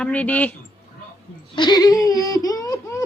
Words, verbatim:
ทำดีๆ